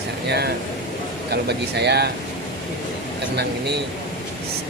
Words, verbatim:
Sebenarnya kalau bagi saya renang ini